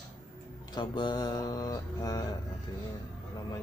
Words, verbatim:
kabel uh, artinya namanya